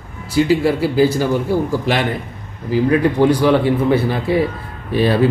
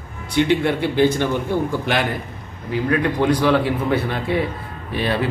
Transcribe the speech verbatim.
Cheating करके बेचना बोल के उनको प्लान है। अभी इमीडिएटली पुलिस वाला की इन्फॉर्मेशन आके ये अभी